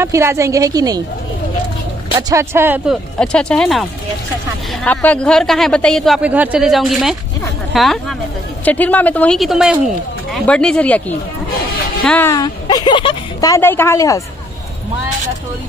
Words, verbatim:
फिर आ जाएंगे, है कि नहीं? अच्छा अच्छा है तो अच्छा अच्छा है ना। आपका घर कहाँ है बताइए, तो आपके घर चले जाऊंगी मैं। हाँ चठिरमा में, तो वहीं की तो मैं हूँ, बड़नी झरिया की। हाँ दाई कहाँ ले हस?